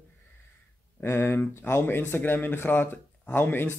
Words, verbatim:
And hou mijn Instagram in de gaten. Hou mijn Instagram